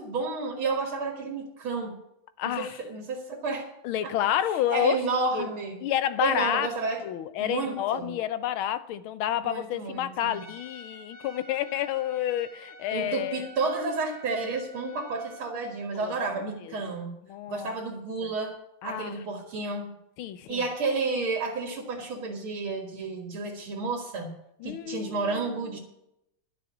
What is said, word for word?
bom, e eu gostava daquele micão. Não sei, se, não sei se você conhece. Claro. Era enorme. E era barato. Era, era enorme e era barato. Então dava pra muito, você se matar muito. ali e comer. É... Entupir todas as artérias com um pacote de salgadinho. Mas eu adorava micão. Nossa. Gostava do gula, ah. aquele do porquinho. Sim, sim. E aquele, aquele chupa-chupa de, de, de leite de moça, que hum. tinha de morango, de